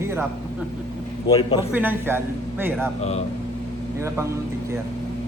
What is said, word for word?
Hirap. Buhay pa. Kung financial, mahirap. Uh, Hirap ang teacher.